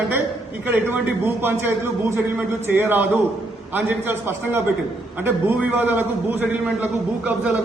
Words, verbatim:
అంటే ఇక్కడ ఎటువంటి భూ పంచాయతీలు భూ సెటిల్మెంట్లు చేయరాదు అని చెప్పి చాలా స్పష్టంగా పెట్టింది. అంటే భూ వివాదాలకు భూ సెటిల్మెంట్లకు భూ కబ్జాలకు